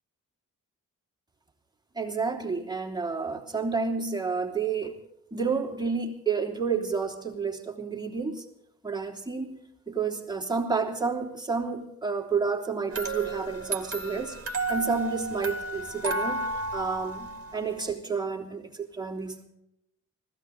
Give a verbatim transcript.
Exactly, and uh, sometimes uh, they they don't really uh, include exhaustive list of ingredients. What I have seen, because uh, some pack some some uh, products, some items would have an exhaustive list, and some just might see that, you know, um, and et cetera and, and et cetera and these